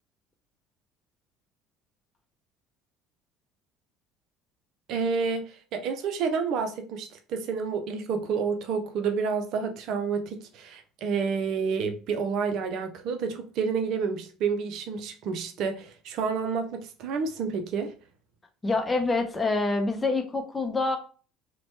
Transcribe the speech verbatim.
Eee, ya, en son şeyden bahsetmiştik de senin bu ilkokul, ortaokulda biraz daha travmatik, eee, bir olayla alakalı da çok derine girememiştik. Benim bir işim çıkmıştı. Şu an anlatmak ister misin peki? Ya evet, eee, bize ilkokulda